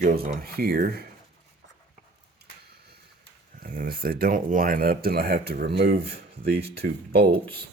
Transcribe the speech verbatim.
goes on here. And then if they don't line up, then I have to remove these two bolts.